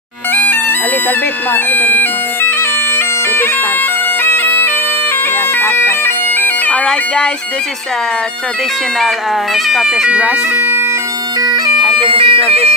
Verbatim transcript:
A little bit more, a little bit more. The distance. Yes, after. Alright guys, this is a traditional uh, Scottish dress. And this is a traditional